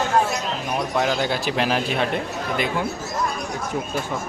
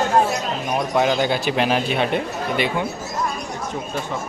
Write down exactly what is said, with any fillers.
নর পায়রা দেখাচ্ছে ব্যানার্জি হাটে। তো দেখুন চোখটা সব